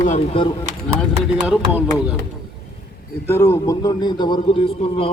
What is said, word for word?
ఇద్దరు నాగేశ్వర రెడ్డి గారు మోహన్ రావు గారు ఇద్దరు ముందుండి ఇంతవరకు తీసుకుని